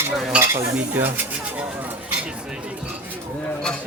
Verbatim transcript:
Makapag-video.